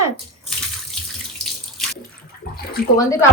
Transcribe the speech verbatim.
Ci comandé pas.